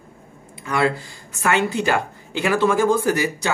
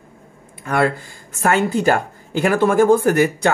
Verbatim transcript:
আর sine theta এখানে তোমাকে বলছে যে